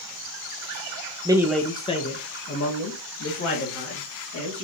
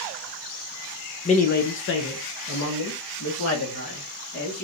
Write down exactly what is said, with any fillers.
Many ladies famous, among them Miss Langenheim, and she